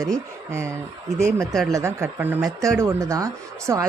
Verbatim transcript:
சரி இதே மெத்தடில் தான் கட் பண்ணணும். மெத்தடு ஒன்று தான். ஸோ